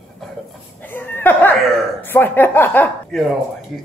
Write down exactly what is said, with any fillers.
Fire. Fire. You know,